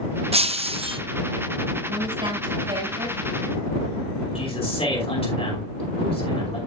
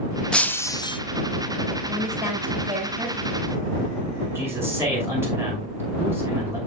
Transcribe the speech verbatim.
twenty-seven, thirty. Jesus saith unto them, Loose him, and let